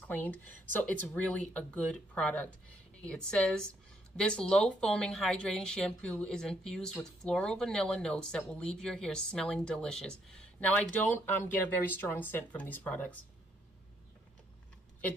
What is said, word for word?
cleaned. So it's really a good product. It says, this low foaming hydrating shampoo is infused with floral vanilla notes that will leave your hair smelling delicious. Now I don't um, get a very strong scent from these products.